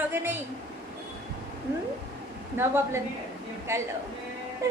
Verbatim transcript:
नहीं नवाब कर लो।